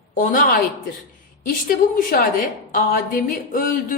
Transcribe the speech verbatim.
ona aittir. İşte bu müşahede Adem'i öldürdü.